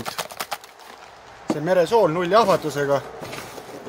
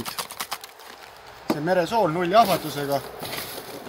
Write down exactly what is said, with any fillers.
see on meresool null jahvatusega.